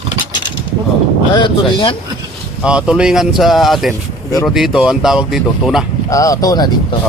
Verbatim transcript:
Oh, Ay, tulingan? Ah, tulingan sa atin. Pero dito, ang tawag dito, tuna. Ah, tuna dito.